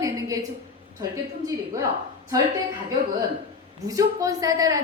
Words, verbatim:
되는 게 절대 품질이고요. 절대 가격은 무조건 싸다라는